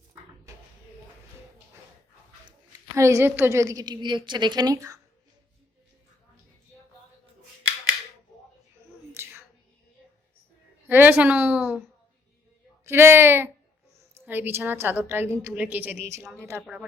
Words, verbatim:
আর এই যে তো যেদিকে টিভি দেখছে দেখে নিক। রে শোনো কিরে, আর এই বিছানার চাদরটা একদিন তুলে কেচে দিয়েছিলাম, তারপর আবার